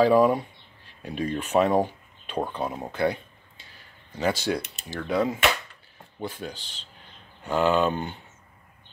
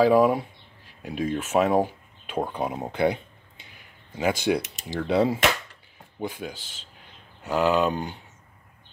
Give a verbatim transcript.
on them and do your final torque on them, okay? And that's it. You're done with this. Um,